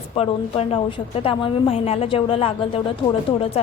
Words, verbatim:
पडून पण राहू शकतं, त्यामुळे मी महिन्याला जेवढं लागेल तेवढं थोडं थोडं